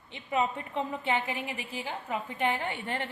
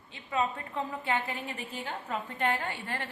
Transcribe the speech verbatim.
ये प्रॉफिट को हम लोग क्या करेंगे, देखिएगा प्रॉफिट आएगा इधर,